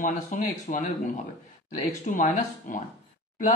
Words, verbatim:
one এর সঙ্গে x one এর গুণ হবে, তাহলে এক্স টু মাইনাস ওয়ান